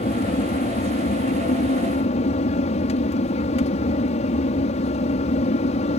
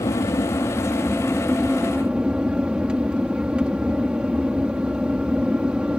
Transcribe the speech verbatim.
(no speech)